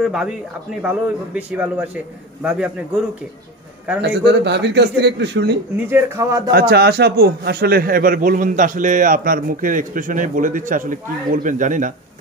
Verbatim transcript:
ভাবি আপনি ভালো বেশি ভালোবাসে ভাবি আপনি গরুকে, কারণ এই গরু ভাবির কাছ থেকে একটু শুনি নিজের খাওয়া দাওয়া। আচ্ছা আশা আপু আসলে এবার বলবেন, আসলে আপনার মুখের এক্সপ্রেশনে বলে দিচ্ছে আসলে কি বলবেন জানি না।